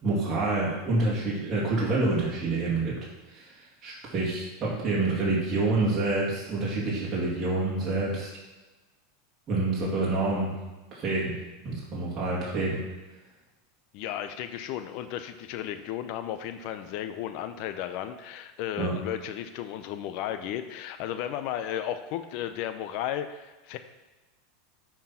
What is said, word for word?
Moralunterschied, äh, kulturelle Unterschiede eben gibt. Sprich, ob eben Religion selbst, unterschiedliche Religionen selbst unsere Normen prägen, unsere Moral prägen. Ja, ich denke schon. Unterschiedliche Religionen haben auf jeden Fall einen sehr hohen Anteil daran, äh, in Ja, welche Richtung unsere Moral geht. Also wenn man mal äh, auch guckt, äh, der Moral